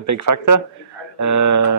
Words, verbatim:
big factor. Uh,